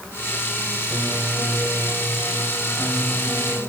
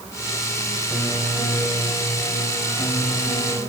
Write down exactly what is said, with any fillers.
(no speech)